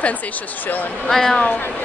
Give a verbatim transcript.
Penn State's just chilling. I know.